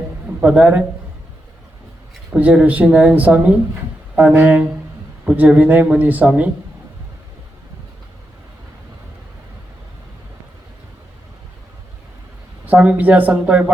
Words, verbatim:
પધારે. પૂજ્ય ઋષિનારાયણ સ્વામી અને પૂજ્ય વિનય મુનિ સ્વામી. સ્વામી બીજા સંતોએ પણ